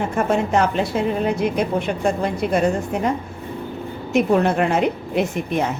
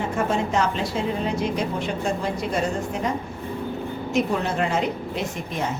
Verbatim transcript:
नखापर्यंत आपल्या शरीराला जे काही पोषक तत्वांची गरज असते ना ती पूर्ण करणारी रेसिपी आहे.